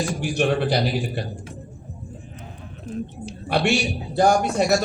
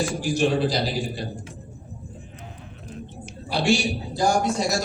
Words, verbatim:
बीस डॉलर बचाने के चक्कर में। अभी जब आप इस हैकर